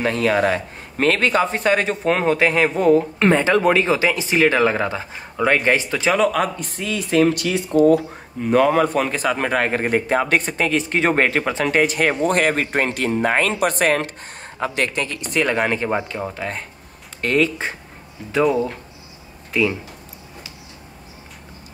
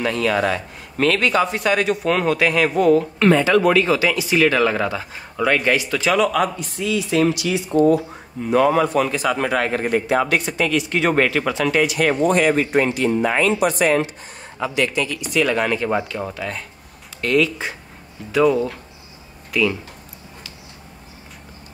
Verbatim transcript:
नहीं आ रहा है। मे भी काफ़ी सारे जो फ़ोन होते हैं वो मेटल बॉडी के होते हैं, इसीलिए डर लग रहा था। ऑलराइट गाइस, तो चलो अब इसी सेम चीज़ को नॉर्मल फ़ोन के साथ में ट्राई करके देखते हैं। आप देख सकते हैं कि इसकी जो बैटरी परसेंटेज है वो है अभी ट्वेंटी नाइन परसेंट। अब देखते हैं कि इसे लगाने के बाद क्या होता है। एक, दो, तीन।